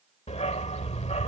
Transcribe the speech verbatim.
(no speech)